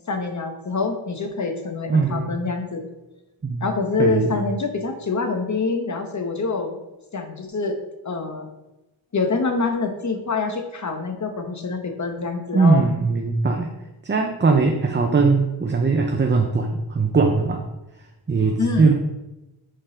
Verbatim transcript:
三年了之后，你就可以成为 accountant 这样子。然后可是对，三年就比较久啊，肯定，然后所以我就想就是呃有在慢慢的计划要去考那个 professional paper 这样子哦。嗯，明白。这样关于 accountant，我相信 accountant 是很广很广的嘛，你因为嗯